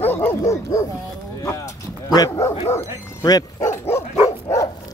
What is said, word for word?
Yeah. Rip. Rip.